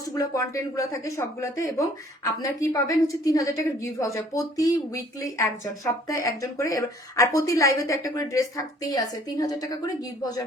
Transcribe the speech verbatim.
গুলো কন্টেন্ট গুলো থাকে সবগুলোতে। এবং আপনার কি পাবেন হচ্ছে তিন হাজার টাকার গিফট ভাউচার প্রতি উইকলি একজন, সপ্তাহে একজন করে। আর প্রতি লাইভেতে একটা করে ড্রেস থাকতেই আছে। তিন হাজার টাকা করে গিফট ভাউচার